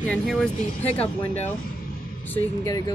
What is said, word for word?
And here was the pickup window, so you can get a good